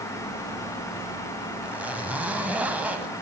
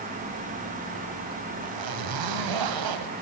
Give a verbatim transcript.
(no speech)